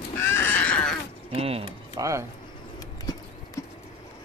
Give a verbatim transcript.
Mm, bye.